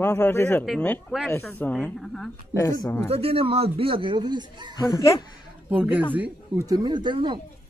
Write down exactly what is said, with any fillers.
Vamos a ver si se ve. Eso, ¿eh? Ajá. Eso. Usted, usted tiene más vida que yo, fíjese. ¿Por qué? Porque sí. Usted, mire, usted no.